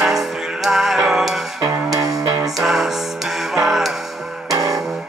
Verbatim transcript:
Zastrylają, zaspywają.